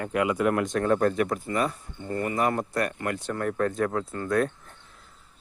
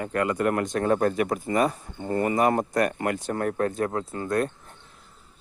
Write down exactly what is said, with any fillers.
കേരളത്തിലെ മത്സ്യങ്ങളെ പരിചയപ്പെടുത്തുന്ന മൂന്നാമത്തെ മത്സ്യമായി പരിചയപ്പെടുത്തുന്നത്